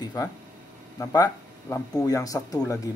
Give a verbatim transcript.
Nampak lampu yang satu lagi